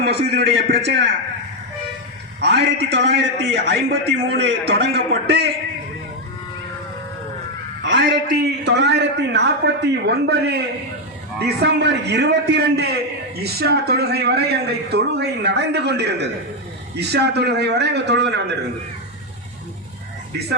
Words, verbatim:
மசூதியுடைய பிரச்சனை ஆயிரத்தி தொள்ளாயிரத்தி ஐம்பத்தி மூணு தொடங்கப்பட்டு ஆயிரத்தி தொள்ளாயிரத்தி நாற்பத்தி ஒன்பது டிசம்பர் இருபத்தி இரண்டு இஷா தொழுகை வரை அங்கே தொழுகை நடந்து கொண்டிருந்தது. இஷா தொழுகை வரை அங்கே தொழுகை நடந்துட்டு இருந்தது.